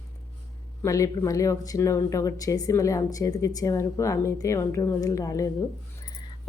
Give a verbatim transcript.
మళ్ళీ ఇప్పుడు మళ్ళీ ఒక చిన్న వంట ఒకటి చేసి మళ్ళీ ఆమె చేతికి ఇచ్చే వరకు ఆమె అయితే వంట రూమ్ వదిలి రాలేదు.